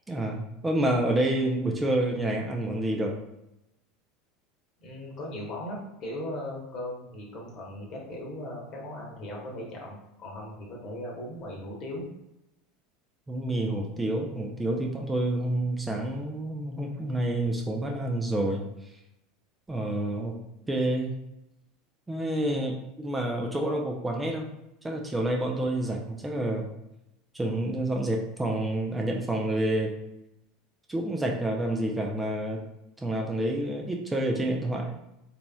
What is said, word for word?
À, ơ, mà ở đây buổi trưa nhà em ăn món gì được? Ừm, có nhiều món lắm, kiểu ờ, cơm thì cơm phần các kiểu, ờ, các món ăn thì ông có thể chọn, còn không thì có thể ờ, bún mì hủ tiếu. Bánh mì hủ tiếu, hủ tiếu thì bọn tôi hôm sáng hôm nay xuống bát ăn rồi. Ờ, ok. Ê, mà ở chỗ đâu có quán nét không? Chắc là chiều nay bọn tôi rảnh, chắc là chuẩn dọn dẹp phòng, à nhận phòng rồi, chú cũng rảnh là làm gì cả mà thằng nào thằng đấy ít chơi ở trên điện thoại.